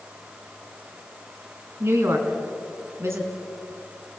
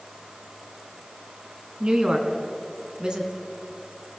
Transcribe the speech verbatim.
New York: Visit